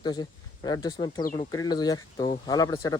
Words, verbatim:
તો છે એડજસ્ટમેન્ટ થોડું ઘણું કરી લેજો યાર. તો હાલ આપણે સેટઅપ